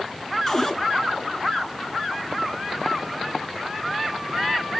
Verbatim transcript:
(no speech)